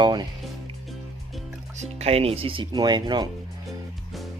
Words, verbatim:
นี่ไข่นี่สี่สิบหน่วยพี่น้อง